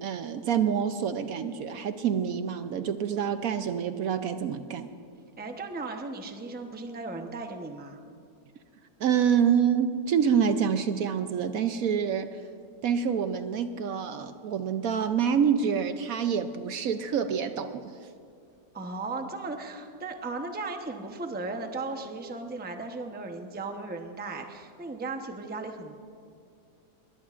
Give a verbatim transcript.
呃，在摸索的感觉，还挺迷茫的，就不知道要干什么，也不知道该怎么干。哎，正常来说，你实习生不是应该有人带着你吗？嗯，正常来讲是这样子的，但是但是我们那个我们的 manager 他也不是特别懂。哦，这么，但啊，那这样也挺不负责任的，招个实习生进来，但是又没有人教，没有人带，那你这样岂不是压力很